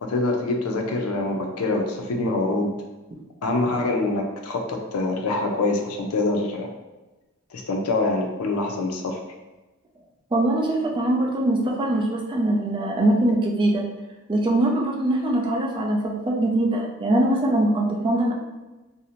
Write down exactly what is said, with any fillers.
هتقدر تجيب تذاكر مبكرة وتستفيد من العروض. أهم حاجة إنك تخطط الرحلة كويس عشان تقدر تستمتعوا يعني بكل لحظة من السفر. والله أنا شايفة كمان برضه إن السفر مش بس عن الأماكن الجديدة، لكن مهم برضه إن إحنا نتعرف على ثقافات جديدة. يعني أنا مثلا لما كنت في لندن